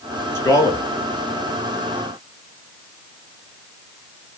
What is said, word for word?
It's going.